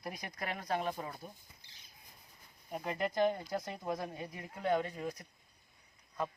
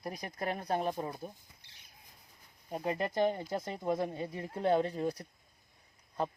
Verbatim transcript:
तरी शेतकऱ्यांना चांगला परवडतो. या गड्ड्याच्या याच्यासहित वजन हे दीड किलो ॲव्हरेज व्यवस्थित हा